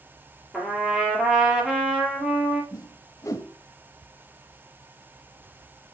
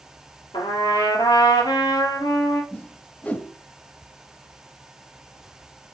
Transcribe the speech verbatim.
(no speech)